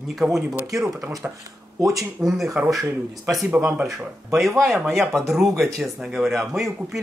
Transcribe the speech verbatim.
Никого не блокирую, потому что очень умные, хорошие люди. Спасибо вам большое. Боевая моя подруга, честно говоря. Мы ее купили.